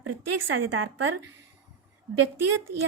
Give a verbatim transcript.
प्रत्येक साझेदार पर व्यक्तिगत या